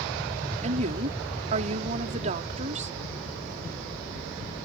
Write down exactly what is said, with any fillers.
And you? Are you one of the doctors?